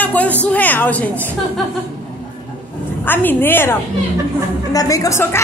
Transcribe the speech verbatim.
É uma coisa surreal, gente. A mineira, ainda bem que eu sou